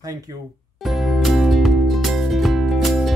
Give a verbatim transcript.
Thank you.